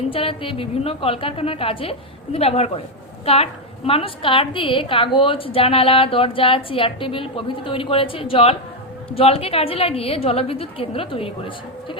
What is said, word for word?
Train চালাতে বিভিন্ন কলকারখানার কাজে কিন্তু ব্যবহার করে। কাঠ, মানুষ কাঠ দিয়ে কাগজ, জানালা, দরজা, চেয়ার টেবিল প্রভৃতি তৈরি করেছে। জল, জলকে কাজে লাগিয়ে জলবিদ্যুৎ কেন্দ্র তৈরি করেছে। ঠিক আছে।